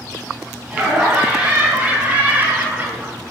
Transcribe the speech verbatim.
(no speech)